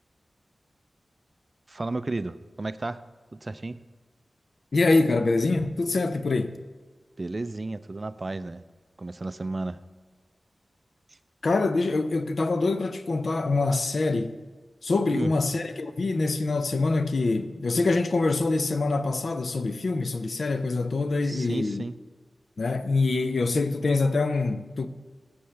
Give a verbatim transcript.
Fala, meu querido. Como é que tá? Tudo certinho? E aí, cara, belezinha? Tudo certo e por aí? Belezinha, tudo na paz, né? Começando a semana. Cara, deixa, eu, eu tava doido pra te contar uma série, sobre uma Hum. série que eu vi nesse final de semana que... Eu sei que a gente conversou nesse semana passada sobre filme, sobre série, a coisa toda, Sim, e, sim. né? E eu sei que tu tens até um... Tu